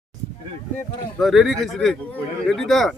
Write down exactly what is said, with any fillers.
ready खाइছি रे ready दा